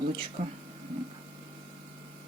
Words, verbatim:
яблучко.